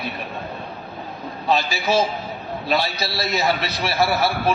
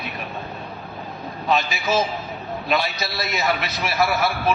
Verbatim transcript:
आज देखो लड़ाई चल रही है हर विश्व में, हर हर